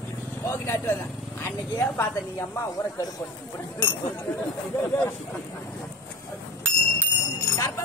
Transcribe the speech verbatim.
போக்கு நாட்டு அன்னைக்கே பார்த்த நீ அம்மா ஊரை கடுப்பு